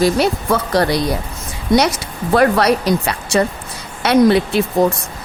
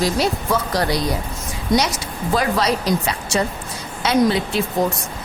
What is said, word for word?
वे में वर्क कर रही है। Next, world wide infrastructure and military force